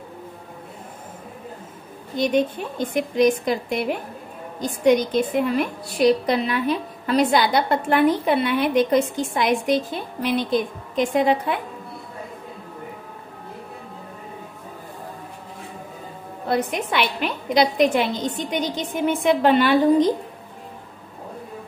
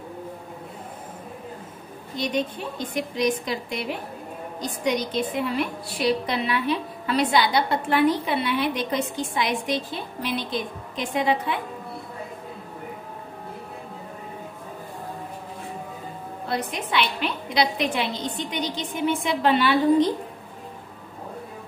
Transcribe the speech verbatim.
ये देखिए, इसे प्रेस करते हुए इस तरीके से हमें शेप करना है। हमें ज़्यादा पतला नहीं करना है। देखो इसकी साइज देखिए मैंने कैसे रखा है, और इसे साइड में रखते जाएंगे। इसी तरीके से मैं सब बना लूंगी।